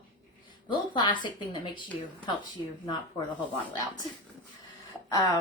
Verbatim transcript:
the little plastic thing that makes you, helps you not pour the whole bottle out. um,